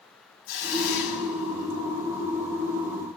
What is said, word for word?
(no speech)